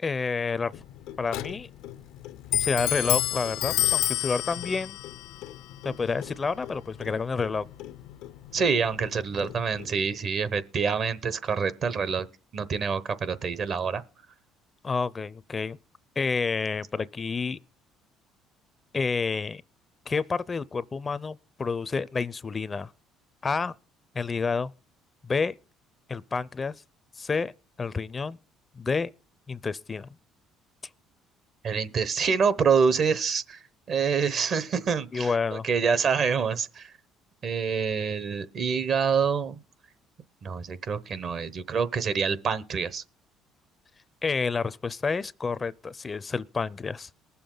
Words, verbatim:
Eh, la- para mí será el reloj, la verdad, pues aunque el celular también me podría decir la hora, pero pues me quedaría con el reloj. Sí, aunque el celular también, sí, sí, efectivamente es correcto. El reloj no tiene boca, pero te dice la hora. Ok, ok. Eh, por aquí, eh, ¿qué parte del cuerpo humano produce la insulina? A, el hígado, B, el páncreas, C, el riñón, D, intestino. El intestino produce es, es Y lo bueno, que ya sabemos. El hígado, no, ese creo que no es. Yo creo que sería el páncreas. eh, la respuesta es correcta, sí, es el páncreas.